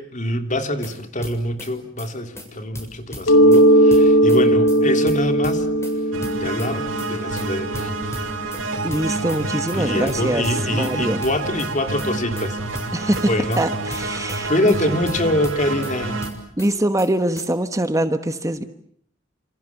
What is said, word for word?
vas a disfrutarlo mucho, vas a disfrutarlo mucho, te lo aseguro. Y bueno, eso nada más de hablar de la Ciudad de México. Listo, muchísimas y, gracias, y, y, Mario. Y cuatro, y cuatro cositas. Bueno, cuídate mucho, Karina. Listo, Mario, nos estamos charlando, que estés bien.